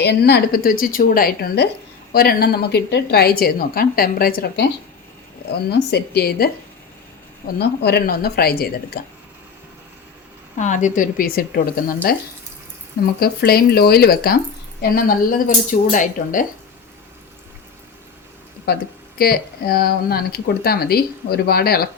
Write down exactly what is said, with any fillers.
എണ്ണ അടുപ്പത്ത് വെച്ച് ചൂടായിട്ടുണ്ട്. ഒരെണ്ണം നമുക്കിട്ട് ട്രൈ ചെയ്ത് നോക്കാം. ടെമ്പറേച്ചറൊക്കെ ഒന്ന് സെറ്റ് ചെയ്ത് ഒന്ന് ഒരെണ്ണം ഒന്ന് ഫ്രൈ ചെയ്തെടുക്കാം. ആദ്യത്തെ ഒരു പീസ് ഇട്ട് കൊടുക്കുന്നുണ്ട്. നമുക്ക് ഫ്ലെയിം ലോയിൽ വെക്കാം. എണ്ണ നല്ലതുപോലെ ചൂടായിട്ടുണ്ട്. പതുക്കെ ഒന്ന് അനക്കി കൊടുത്താൽ മതി, ഒരുപാട് ഇളക്കി